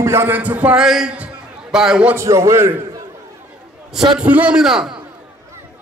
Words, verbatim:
be identified by what you're wearing. Set Philomena.